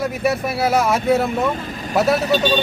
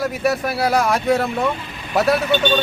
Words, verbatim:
విద్యార్థి సంఘాల ఆధ్వర్యంలో భద్రాద్రి కొత్తగూడెం